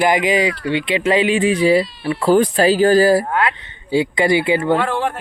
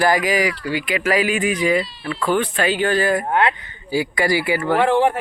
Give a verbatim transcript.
આગે વિકેટ લઈ લીધી છે અને ખુશ થઈ ગયો છે. એક જ વિકેટ પર